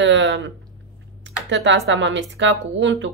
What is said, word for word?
Tot asta am amestecat cu untul,